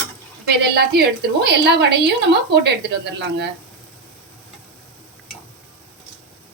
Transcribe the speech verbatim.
இப்போ இது எல்லாத்தையும் எடுத்துருவோம். எல்லா வடையும் நம்ம போட்டு எடுத்துட்டு வந்துடலாங்க.